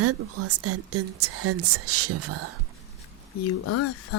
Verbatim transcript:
That was an intense shiver. You are